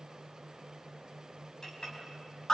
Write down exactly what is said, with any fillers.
(no speech)